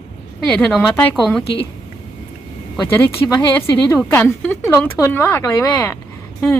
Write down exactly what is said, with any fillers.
ไม่อยากเดินออกมาใต้กรงเมื่อกี้กว่าจะได้คลิปมาให้ เอฟ ซี ได้ดูกัน ลงทุนมากเลยแม่